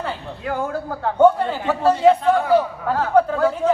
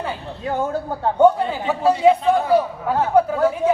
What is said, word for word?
एवढंच मत हो का नाही फक्त येस करतो आणि पत्र